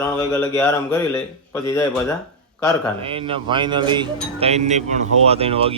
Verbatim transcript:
ત્રણ વાગ્યા લગી આરામ કરી લે પછી જાય પાછા કારખાને. ફાઇનલી ત્રણ ની પણ હવા ત્રણ વાગી